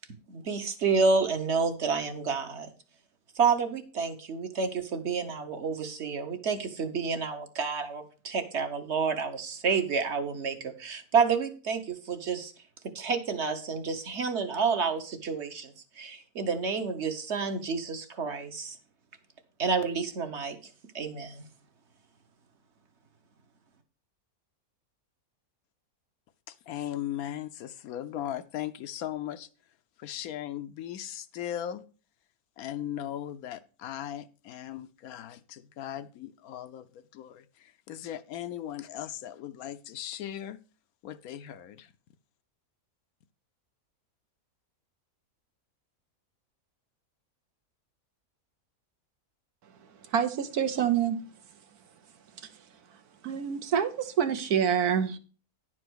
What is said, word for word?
Be still and know that I am God. Father, we thank you. We thank you for being our overseer. We thank you for being our God, our protector, our Lord, our Savior, our Maker. Father, we thank you for just protecting us and just handling all our situations. In the name of your Son, Jesus Christ. And I release my mic. Amen. Amen, Sister Lenore. Thank you so much for sharing. Be still and know that I am God. To God be all of the glory. Is there anyone else that would like to share what they heard? Hi, Sister Sonia. Um, so I just want to share